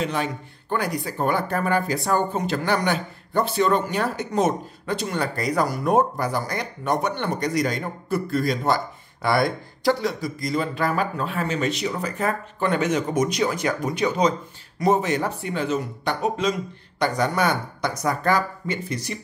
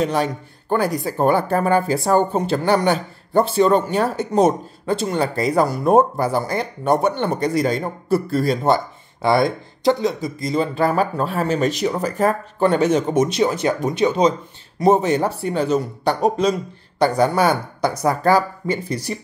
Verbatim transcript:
hiền lành. Con này thì sẽ có là camera phía sau không chấm năm này, góc siêu rộng nhá, ích một. Nói chung là cái dòng Note và dòng S nó vẫn là một cái gì đấy nó cực kỳ huyền thoại. Đấy, chất lượng cực kỳ luôn, ra mắt nó hai mươi mấy triệu nó phải khác. Con này bây giờ có bốn triệu anh chị ạ, bốn triệu thôi. Mua về lắp sim là dùng, tặng ốp lưng, tặng dán màn, tặng sạc cáp, miễn phí ship